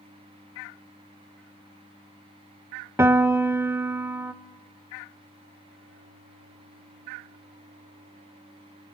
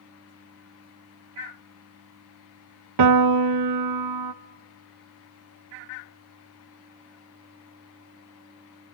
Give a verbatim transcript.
(no speech)